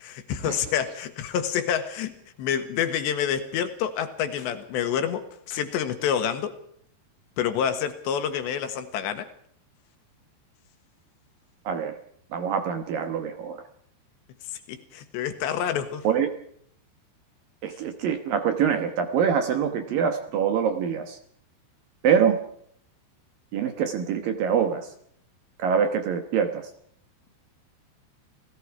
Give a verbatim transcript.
O sea, o sea, me- desde que me despierto hasta que me, me duermo, siento que me estoy ahogando, pero puedo hacer todo lo que me dé la santa gana. A ver, vamos a plantearlo mejor. Sí, yo creo que está raro. Puede- es que, es que la cuestión es esta, puedes hacer lo que quieras todos los días, pero tienes que sentir que te ahogas cada vez que te despiertas.